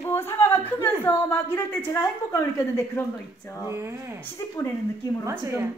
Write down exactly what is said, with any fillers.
뭐 사과가 크면서 막 이럴 때 제가 행복감을 느꼈는데 그런 거 있죠. 네. 시집 보내는 느낌으로 맞아요. 지금